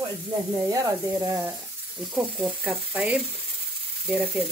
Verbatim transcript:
وعندنا هنايا راه دايره الكوكوط كطيب، دايره فيها